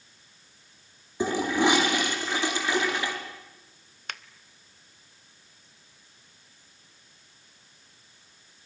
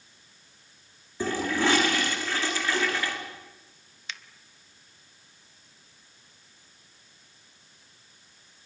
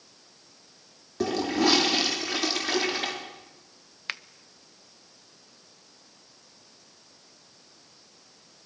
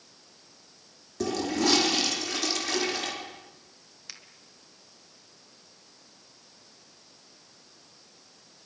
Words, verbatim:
(no speech)